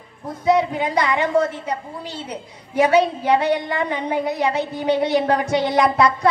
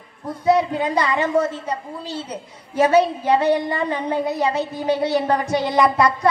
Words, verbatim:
புத்தர் பிறந்த அறம் போதித்த பூமி இது. எவை எவையெல்லாம் நன்மைகள் எவை தீமைகள் என்பவற்றை எல்லாம் தக்க